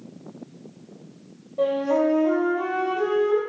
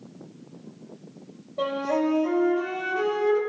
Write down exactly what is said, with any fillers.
(no speech)